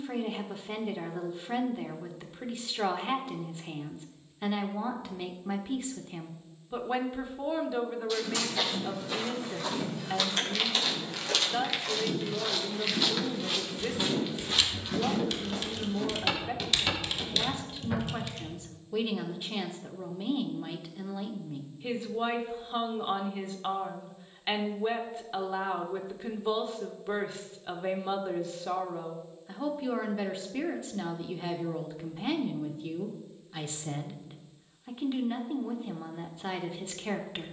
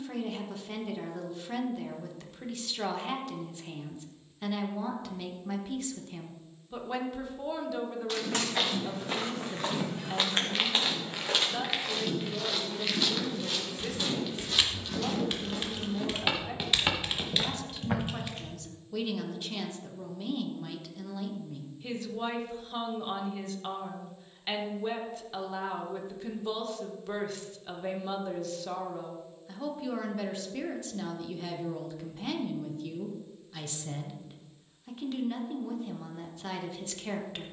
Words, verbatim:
afraid I have offended our little friend there with the pretty straw hat in his hands, and I want to make my peace with him." But when performed over the remains of innocence and beauty, thus laid low in the bloom of existence, what can be more affecting? I asked no questions, waiting on the chance that Romayne might enlighten me. His wife hung on his arm, and wept aloud with the convulsive bursts of a mother's sorrow. "I hope you are in better spirits now that you have your old companion with you," I said. "I can do nothing with him on that side of his character.